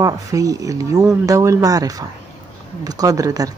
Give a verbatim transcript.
في اليوم ده والمعرفة بقدر ترتيب